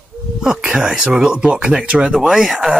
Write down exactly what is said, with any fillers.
Okay, so we've got the block connector out of the way. Uh,